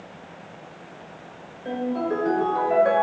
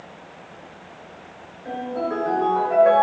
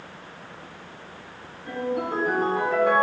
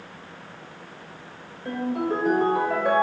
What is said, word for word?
(no speech)